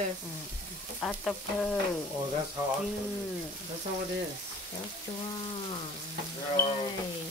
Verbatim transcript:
Octopus. Oh, that's how octopus. That's how it is. That's the one. Right.